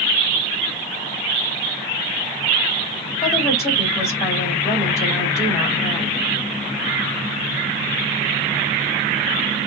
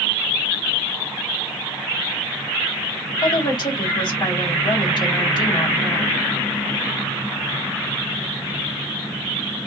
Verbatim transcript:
Whether her ticket was financed Remington I do not know.